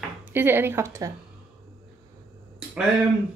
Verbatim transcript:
Is it any hotter? Um,